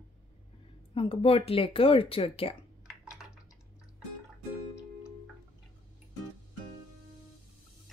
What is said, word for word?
നമുക്ക് ബോട്ടിലേക്ക് ഒഴിച്ചു വയ്ക്കാം.